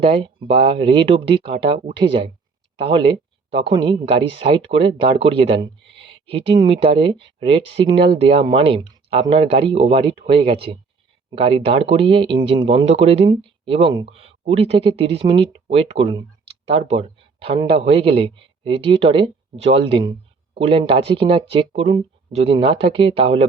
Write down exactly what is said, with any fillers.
দেয় বা রেড অবধি কাঁটা উঠে যায় তাহলে তখনই গাড়ি সাইড করে দাঁড় করিয়ে দেন। হিটিং মিটারে রেড সিগন্যাল দেয়া মানে আপনার গাড়ি ওভারহিট হয়ে গেছে। গাড়ি দাঁড় করিয়ে ইঞ্জিন বন্ধ করে দিন এবং কুড়ি থেকে তিরিশ মিনিট ওয়েট করুন। তারপর ঠান্ডা হয়ে গেলে রেডিয়েটরে জল দিন, কুলেন্ট আছে কি না চেক করুন, যদি না থাকে তাহলে